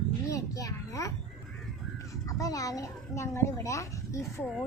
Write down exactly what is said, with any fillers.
ഇങ്ങനെയൊക്കെയാണ്. അപ്പം ഞാൻ ഞങ്ങളിവിടെ ഈ ഫോൺ